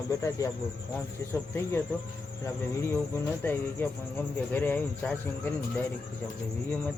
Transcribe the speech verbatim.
બેટા ત્યાં phone switch off થઈ ગયો હતો એટલે આપણે વિડીયો ઉપર નહોતા આવી ગયા, પણ કેમ કે ઘરે આવીને ચાર્જિંગ કરીને ડાયરેક્ટ પછી આપણે વિડીયોમાં